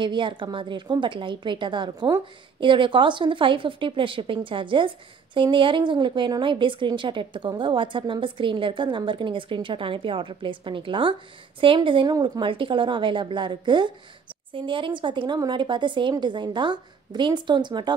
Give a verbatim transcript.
ஹெவியாக இருக்க மாதிரி இருக்கும், பட் லைட் வெயிட்டாக தான் இருக்கும். இதோடைய காஸ்ட் வந்து five fifty plus shipping charges. So இந்த இயரிங்ஸ் உங்களுக்கு வேணும்னா இப்படியே ஸ்க்ரீன்ஷாட் எடுத்துக்கோங்க. வாட்ஸ்அப் நம்பர் ஸ்க்ரீனில் இருக்குது, அந்த நம்பருக்கு நீங்கள் ஸ்க்ரீன்ஷாட் அனுப்பி ஆர்டர் ப்ளேஸ் பண்ணிக்கலாம். சேம் டிசைனில் உங்களுக்கு மல்டி கலரும் அவைலபிளாக இருக்குது. ஸோ இந்த இயரிங்ஸ் பார்த்தீங்கன்னா முன்னாடி பார்த்து சேம் டிசைன் தான், க்ரீன் ஸ்டோன்ஸ் மட்டும்